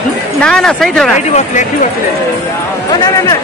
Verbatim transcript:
ना ना सही थोड़ा।